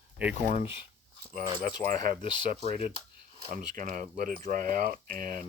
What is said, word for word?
acorns. Uh, that's why I have this separated. I'm just going to let it dry out and